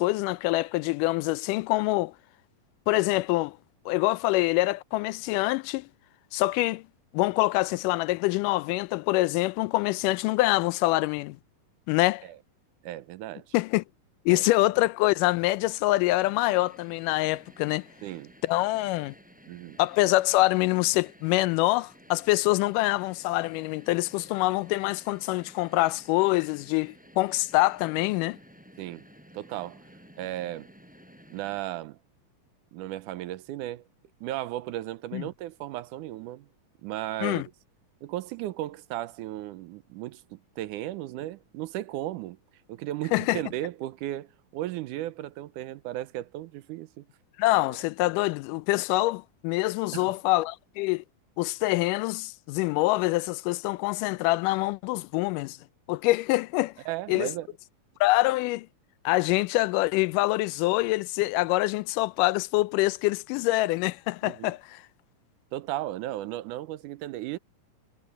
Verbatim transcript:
coisas naquela época, digamos assim, como, por exemplo, igual eu falei, ele era comerciante, só que, vamos colocar assim, sei lá, na década de noventa, por exemplo, um comerciante não ganhava um salário mínimo, né? É, é verdade. Isso é outra coisa, a média salarial era maior também na época, né? Sim. Então, uhum. apesar do salário mínimo ser menor, as pessoas não ganhavam um salário mínimo, então eles costumavam ter mais condição de comprar as coisas, de conquistar também, né? Sim, total. É, na, na minha família, assim, né? Meu avô, por exemplo, também hum. não teve formação nenhuma, mas hum. ele conseguiu conquistar, assim, um, muitos terrenos, né? Não sei como. Eu queria muito entender, porque hoje em dia, para ter um terreno, parece que é tão difícil. Não, você tá doido. O pessoal mesmo usou falando que os terrenos, os imóveis, essas coisas estão concentrados na mão dos boomers. Porque é, eles é. compraram e a gente agora e valorizou e eles, agora a gente só paga se for o preço que eles quiserem, né? Total, não, eu não, não consigo entender. E